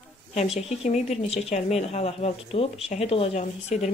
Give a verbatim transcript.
Həmişəki kimi bir neçə kəlmə ilə hal-əhval tutub şəhid olacağını hiss edirmiş.